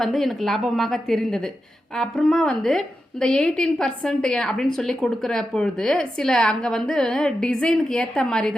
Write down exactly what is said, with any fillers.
வந்து எனக்கு லாபமாக தெரிந்தது. அப்புறமா வந்து இந்த எயிட்டீன் பர்சன்ட் அப்படின்னு சொல்லி கொடுக்குற பொழுது சில அங்கே வந்து டிசைனுக்கு ஏற்ற மாதிரி தான்